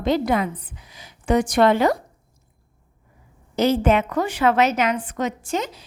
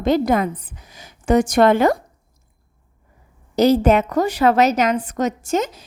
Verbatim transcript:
হবে ডান্স। তো চলো, এই দেখো সবাই ডান্স করছে।